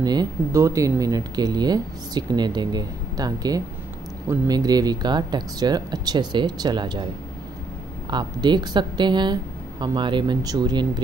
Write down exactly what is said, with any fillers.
उन्हें दो तीन मिनट के लिए सिकने देंगे ताकि उनमें ग्रेवी का टेक्सचर अच्छे से चला जाए। आप देख सकते हैं हमारे मंचूरियन